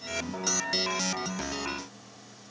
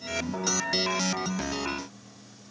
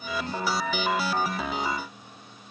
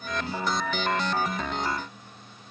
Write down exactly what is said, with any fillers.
(no speech)